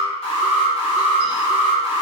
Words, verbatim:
(no speech)